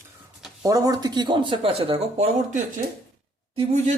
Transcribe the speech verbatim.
পরবর্তী কি কনসেপ্ট আছে দেখো, পরবর্তী হচ্ছে ত্রিভুজের